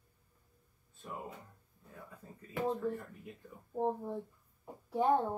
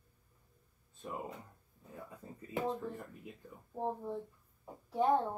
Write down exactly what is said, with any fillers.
So, yeah, I think the eight's pretty hard to get, though. Well, the gal